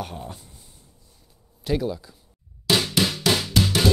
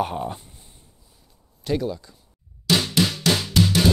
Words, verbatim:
Aha. Take a look.